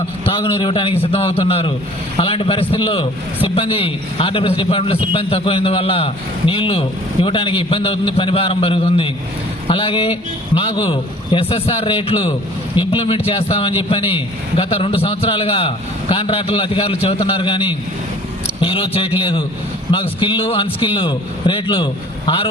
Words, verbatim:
తాగునీరు ఇవ్వడానికి సిద్ధమవుతున్నారు. అలాంటి పరిస్థితుల్లో సిబ్బంది ఆర్డబ్ల్యూఎస్ డిపార్ట్మెంట్లో సిబ్బంది తక్కువైన వల్ల నీళ్లు ఇవ్వడానికి ఇబ్బంది అవుతుంది, పనిభారం పెరుగుతుంది. అలాగే మాకు ఎస్ఎస్ఆర్ రేట్లు ఇంప్లిమెంట్ చేస్తామని చెప్పని గత రెండు సంవత్సరాలుగా కాంట్రాక్టర్లు అధికారులు చెబుతున్నారు, కానీ ఈరోజు చేయట్లేదు. మాకు స్కిల్ అన్స్కిల్ రేట్లు ఆరు